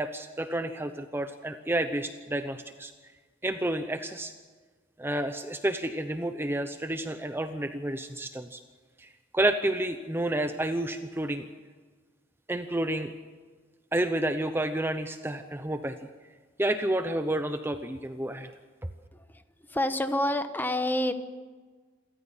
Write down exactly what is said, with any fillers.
apps, electronic health records, and A I-based diagnostics, improving access, uh, especially in remote areas, traditional and alternative medicine systems, collectively known as Ayush, including including Ayurveda, Yoga, Unani, Siddha, and homeopathy. Yeah, if you want to have a word on the topic, you can go ahead. First of all, I